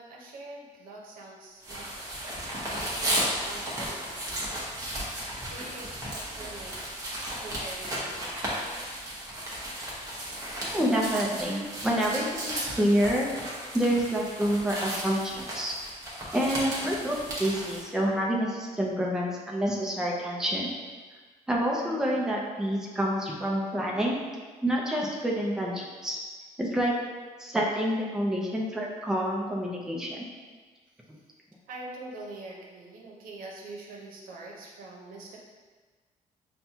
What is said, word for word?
A shared love sounds like Hmm, definitely. When everything is clear, there's less room for assumptions. And we're both busy, so having a system prevents unnecessary tension. I've also learned that peace comes from planning, not just good intentions. It's like setting the foundation for calm communication. I totally agree. You know, chaos usually starts from miscommunication